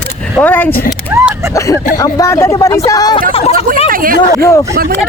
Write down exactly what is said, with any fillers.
Orange. Ang baga ni Marisa. Wag mo na tayo. Blue. Wag mo na